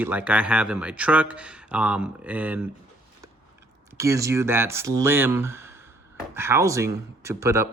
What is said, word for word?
like I have in my truck, um, and gives you that slim housing to put up